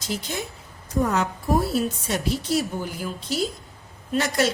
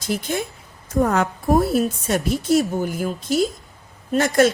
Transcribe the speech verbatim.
ठीक है। तो आपको इन सभी की बोलियों की नकल